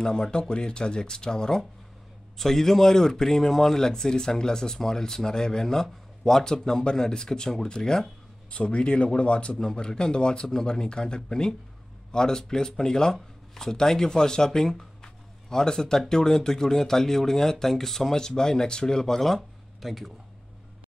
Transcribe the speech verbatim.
நான் மட்டும் courier charge extra வரும். ஸோ இது மாதிரி ஒரு ப்ரீமியமான லக்ஸரி சன்கிளாஸஸ் மாடல்ஸ் நிறைய வேணும்னா வாட்ஸ்அப் நம்பர் நான் டிஸ்கிரிப்ஷன் கொடுத்துருக்கேன். ஸோ வீடியோவில் கூட வாட்ஸ்அப் நம்பர் இருக்குது, அந்த வாட்ஸ்அப் நம்பர் நீங்கள் கான்டாக்ட் பண்ணி ஆர்டர்ஸ் ப்ளேஸ் பண்ணிக்கலாம். So thank you for shopping. ஆர்டர்ஸை தட்டி விடுங்க, தூக்கி விடுங்க, தள்ளி விடுங்க. Thank you so much. பாய். நெக்ஸ்ட் வீடியோவில் பார்க்கலாம். தேங்க்யூ.